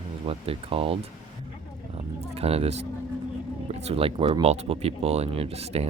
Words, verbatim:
is what they're called. Um, kind of this, it's like where multiple people and you're just standing